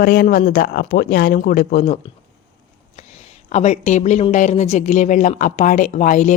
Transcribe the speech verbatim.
പറയാൻ വന്നതാ, അപ്പോൾ ഞാനും കൂടെ പോന്നു. അവൾ ടേബിളിലുണ്ടായിരുന്ന ജഗ്ഗിലെ വെള്ളം അപ്പാടെ വായിലേക്ക്